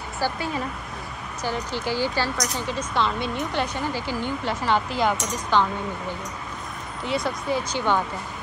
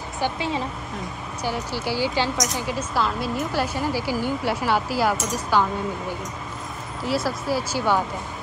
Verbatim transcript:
सब पे है ना, चलो ठीक है। ये टेन परसेंट के डिस्काउंट में न्यू कलेक्शन है। देखिए न्यू कलेक्शन आती है आपको डिस्काउंट में मिल रही है, तो ये सबसे अच्छी बात है।